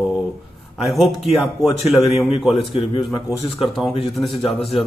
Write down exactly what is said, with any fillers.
तो I hope कि आपको अच्छी लग रही होंगी कॉलेज की रिव्यूज। मैं कोशिश करता हूं कि जितने से ज्यादा से ज्यादा